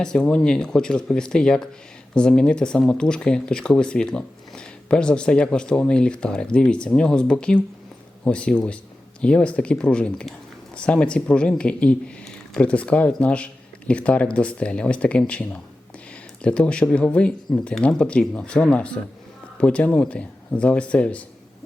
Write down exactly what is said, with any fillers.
Сьогодні хочу розповісти, як замінити самотужки точкове світло. Перш за все, як влаштований ліхтарик. Дивіться, в нього з боків, ось і ось, є ось такі пружинки. Саме ці пружинки і притискають наш ліхтарик до стелі. Ось таким чином. Для того, щоб його вийняти, нам потрібно всього-навсього потягнути за ось цей ось